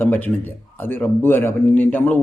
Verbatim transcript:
എത്താൻ പറ്റണില്ല. അത് റബ്ബ് വരാം. അപ്പം നമ്മൾ